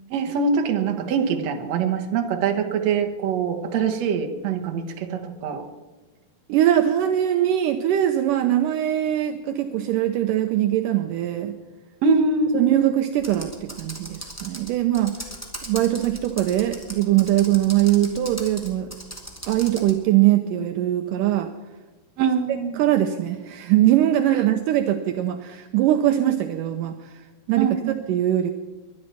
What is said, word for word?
え、その時のなんか転機みたいなのあります？なんか大学でこう、新しい何か見つけたとか。いや、だから単純に、とりあえずまあ名前が結構知られてる大学に行けたので、うーその入ん。学してからって感じですかね。で、まあ、バイト先とかで自分の大学の名前言うと、とりあえず、まあ、あ、いいとこ行ってんねって言われるから、うそれん。からですね、自分が何か成し遂げたっていうか、まあ、合格はしましたけど、まあ、何かしたっうん。ていうより